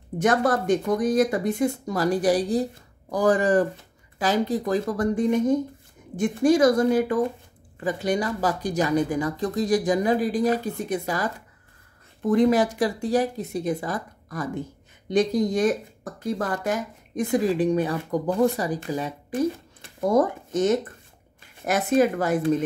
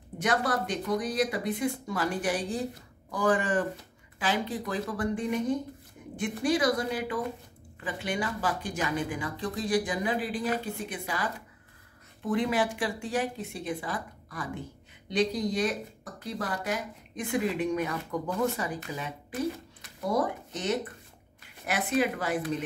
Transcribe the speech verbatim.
जब आप देखोगे ये तभी से मानी जाएगी, और टाइम की कोई पाबंदी नहीं, जितनी रेजोनेट हो रख लेना, बाकी जाने देना, क्योंकि ये जनरल रीडिंग है। किसी के साथ पूरी मैच करती है, किसी के साथ आधी, लेकिन ये पक्की बात है इस रीडिंग में आपको बहुत सारी क्लैरिटी और एक ऐसी एडवाइस मिले